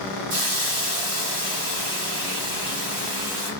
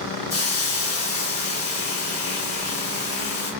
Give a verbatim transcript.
(no speech)